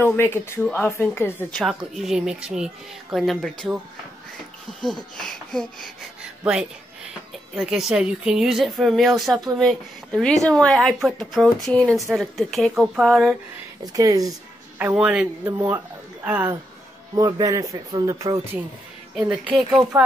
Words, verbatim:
Don't make it too often because the chocolate usually makes me go number two. But like I said, you can use it for a meal supplement. The reason why I put the protein instead of the cocoa powder is because I wanted the more uh, more benefit from the protein. In the cocoa powder